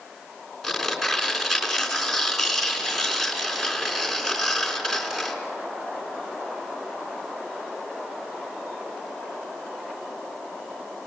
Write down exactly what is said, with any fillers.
(no speech)